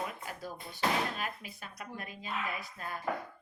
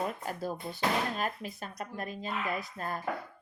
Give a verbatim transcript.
adobo. So, yan lahat. May sangkap na rin yan, guys, na